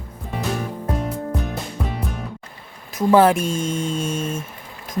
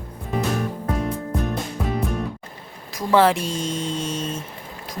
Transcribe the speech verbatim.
두 마리. 두